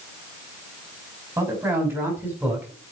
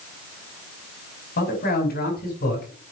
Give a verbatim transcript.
Father Brown dropped his book